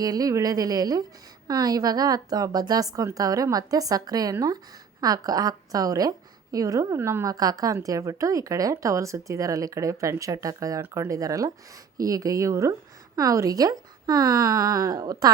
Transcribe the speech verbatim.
ಇಲ್ಲಿ ವಿಳೆದೆಲೆಯಲ್ಲಿ ಇವಾಗ ಬದಲಾಯಿಸ್ಕೊತಾವ್ರೆ ಮತ್ತು ಸಕ್ಕರೆಯನ್ನು ಹಾಕ ಹಾಕ್ತಾವ್ರೆ ಇವರು ನಮ್ಮ ಕಾಕ ಅಂತೇಳ್ಬಿಟ್ಟು. ಈ ಕಡೆ ಟವಲ್ ಸುತ್ತಿದ್ದಾರಲ್ಲ, ಈ ಕಡೆ ಪ್ಯಾಂಟ್ ಶರ್ಟ್ ಹಾಕ ಹಾಕ್ಕೊಂಡಿದ್ದಾರಲ್ಲ, ಈಗ ಇವರು ಅವರಿಗೆ ತಾ